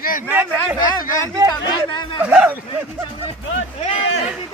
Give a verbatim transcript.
मैं मैं मैं मैं मैं